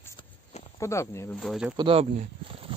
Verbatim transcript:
Podobnie bym powiedział, podobnie.